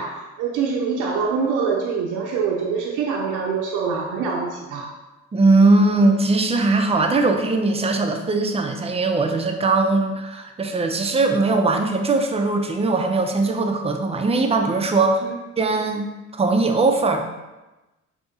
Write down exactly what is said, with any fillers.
呃，就是你找到工作了，就已经是我觉得是非常非常优秀了，很了不起的。嗯，其实还好啊，但是我可以跟你小小的分享一下，因为我只是刚就是其实没有完全正式的入职，因为我还没有签最后的合同嘛。因为一般不是说嗯。先同意 offer